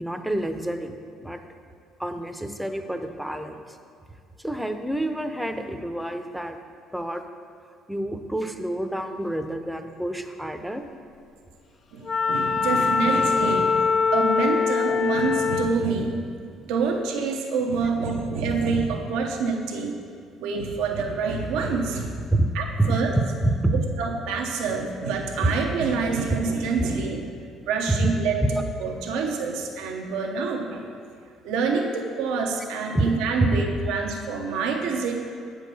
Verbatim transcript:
not a luxury but are necessary for the balance. So, have you ever had advice that taught you to slow down rather than push harder? Definitely. A mentor once told me, don't chase over every opportunity, wait for the right ones. At first, it felt passive, but I realized instantly rushing led to poor choices and burnout. Learning to pause and evaluate transformed my decision